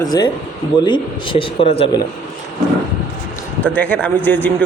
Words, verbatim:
যে বলি শেষ করা যাবে না। তো দেখেন আমি যে জিমটা